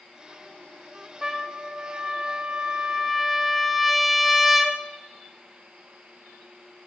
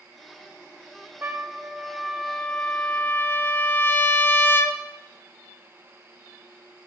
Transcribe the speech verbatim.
(no speech)